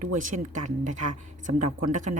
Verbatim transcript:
ด้วยเช่นกันนะคะสำหรับคนลัคนา